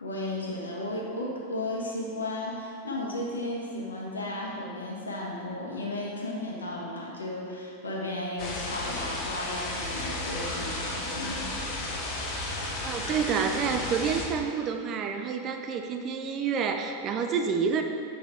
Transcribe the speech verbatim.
我也觉得，我我我喜欢像我最近喜欢在河边散步，因为春天到了嘛，就外边有草有花呀什么的，就挺开心的。哦，对的，在河边散步的话，然后一般可以听听音乐，然后自己一个